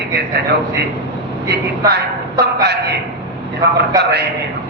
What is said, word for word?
के सहयोग से ये इतना उत्तम कार्य यहाँ पर कर रहे हैं।